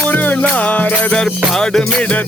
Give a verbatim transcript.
ஒரு நாரதர் பாடுமிட